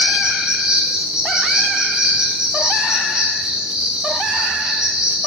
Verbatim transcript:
(no speech)